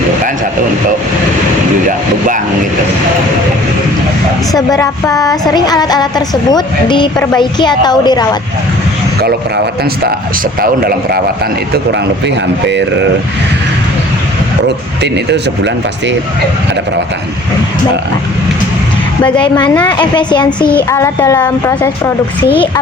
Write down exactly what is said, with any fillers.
Kan satu untuk juga lubang gitu. Seberapa sering alat-alat tersebut diperbaiki atau dirawat? Kalau perawatan setahun, dalam perawatan itu kurang lebih hampir rutin itu sebulan pasti ada perawatan. Baik, Pak. Bagaimana efisiensi alat dalam proses produksi?